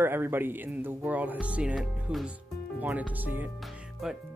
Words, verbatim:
Everybody in the world has seen it who's wanted to see it, but